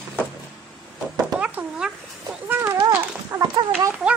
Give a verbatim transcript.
이렇게 있네요. 이상으로 어, 맞춰보려 했고요.